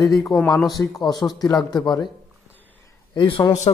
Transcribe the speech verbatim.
শারীরিক ও মানসিক অস্বস্তি লাগতে পারে। এই সমস্যা